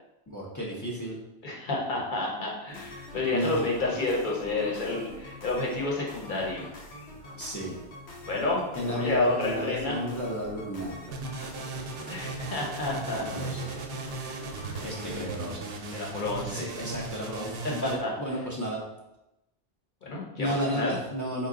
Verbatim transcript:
Buah, qué difícil. Teniendo noventa aciertos, eres el, el objetivo secundario. Sí. Bueno, En la voy a otra en en plena. nunca lo alumna. Este creo bronce. Era bronce. Sí, exacto, era bronce. Vale, bueno, pues nada. Bueno, ya hemos Nada, terminado. nada, no, no.